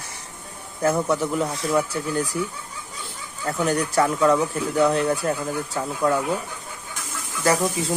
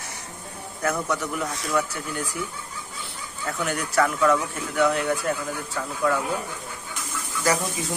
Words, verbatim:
দেখো কতগুলো হাঁসের বাচ্চা কিনেছি। এখন এদের চান করাবো, খেতে দেওয়া হয়ে গেছে, এখন এদের চান করাবো। দেখো কি